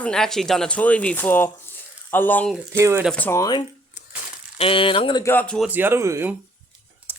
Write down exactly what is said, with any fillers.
I haven't actually done a toy review for a long period of time, and I'm going to go up towards the other room